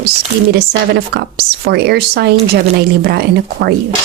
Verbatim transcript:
Give me the Seven of Cups for air sign, Gemini, Libra, and Aquarius.